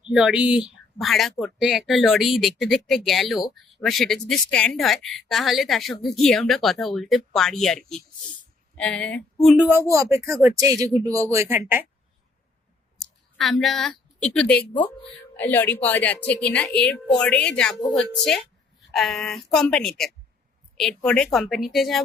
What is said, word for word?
Lorry ভাড়া করতে, একটা লরি দেখতে দেখতে গেল। এবার সেটা যদি স্ট্যান্ড হয় তাহলে তার সঙ্গে গিয়ে আমরা কথা বলতে পারি আর কি। কুন্ডুবাবু অপেক্ষা করছে, এই যে কুন্ডুবাবু এখানটায়। আমরা একটু দেখবো লরি পাওয়া যাচ্ছে কিনা। এরপরে যাব হচ্ছে আহ কোম্পানিতে, এরপরে কোম্পানিতে যাব।